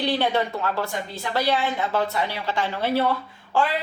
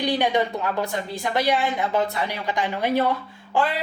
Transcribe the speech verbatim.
pili na doon kung about sa visa ba yan, about sa ano yung katanungan nyo, or